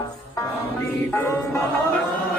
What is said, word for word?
আমি তোমার